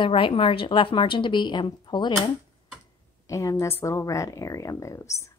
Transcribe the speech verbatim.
the right margin, left margin to be, and pull it in, and this little red area moves.